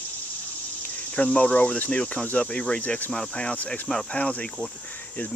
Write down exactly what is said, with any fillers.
Turn the motor over, this needle comes up, it reads X amount of pounds. X amount of pounds equal is